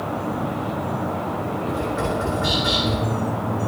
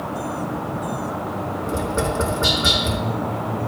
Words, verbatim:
(no speech)